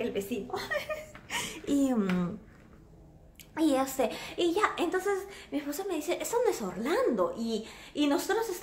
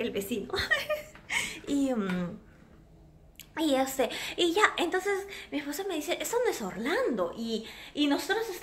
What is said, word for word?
el vecino. y... Um, Y, este, y ya, entonces mi esposa me dice, eso no es Orlando. Y, y nosotros